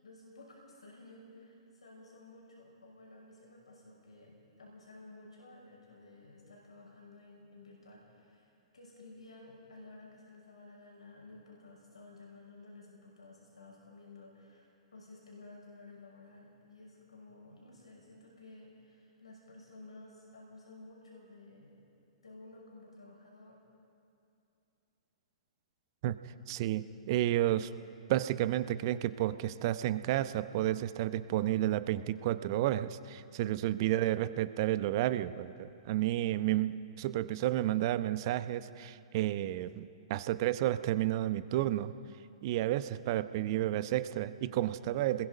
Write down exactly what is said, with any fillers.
Terus pocos extraño, Samsung mucho, o bueno, a mí se me pasó que abusaron mucho el hecho de estar trabajando en, en virtual, que escribían a la hora que se les daba la gana, no importaba si estaban llamando, no les importaba si estabas comiendo o si es que no era tu horario laboral. Y eso como, no sé, siento que las personas abusan mucho de, de uno como trabajador. Sí, ellos básicamente creen que porque estás en casa puedes estar disponible las veinticuatro horas. Se les olvida de respetar el horario, ¿verdad? A mí, mi supervisor me mandaba mensajes eh, hasta tres horas terminado mi turno y a veces para pedir horas extra. Y como estaba de